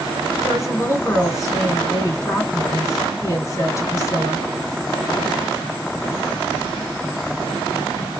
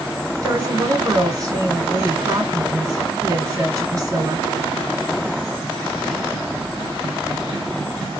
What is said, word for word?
"There's a little girl staring really cross at us," he had said to Priscilla.